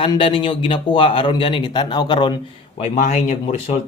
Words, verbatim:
handa ninyo ginakuha aron gani ni tan-aw karon way mahay nyag mo result